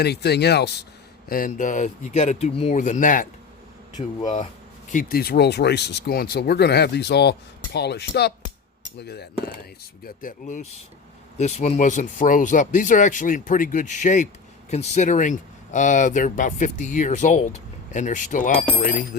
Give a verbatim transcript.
anything else, and uh, you got to do more than that to uh, keep these Rolls Royces going. So we're going to have these all polished up. Look at that, nice. We got that loose. This one wasn't froze up. These are actually in pretty good shape, considering uh, they're about fifty years old and they're still operating.